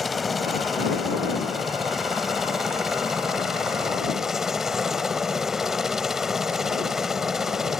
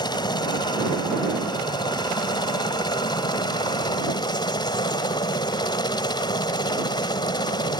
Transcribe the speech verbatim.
(no speech)